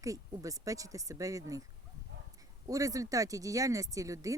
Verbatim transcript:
й убезпечити себе від них. У результаті діяльності людини